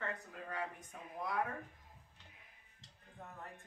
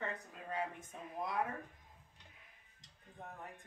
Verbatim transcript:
First, I'm gonna grab me some water because I like to